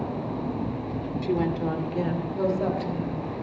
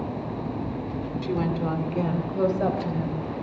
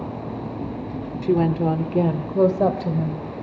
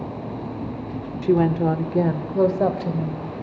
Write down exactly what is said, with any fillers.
She went on again, close up to him.